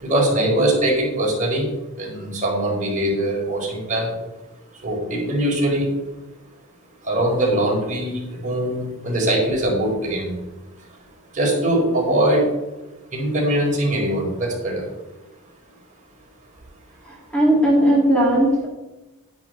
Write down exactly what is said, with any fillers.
because neighbors take it personally when someone delays their washing plan. So people usually around the laundry room when the cycle is about to end, just to avoid inconveniencing anyone. That's better. And and and plant